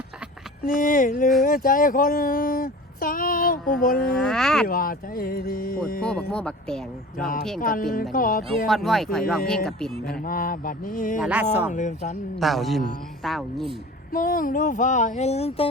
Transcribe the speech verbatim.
นี่หรือใจคนสาวอุบลที่ว่าใจดีโคตรพ่อบักโม่บักแตงร้องเพลงกับปิ่นบัดนี้คอนว้อยข่อยร้องเพลงกับปิ่นมาบัดนี้ดาราซองเต้ายิ้มเต้ายิ้มมองดูฟ้าเอ็นเต็ม